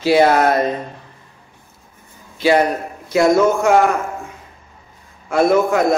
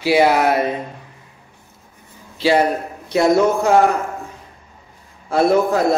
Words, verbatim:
que, al, que, al, que aloja, aloja la